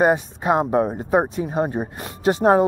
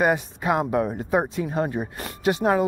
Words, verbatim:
Fest combo, the thirteen hundred. Just not a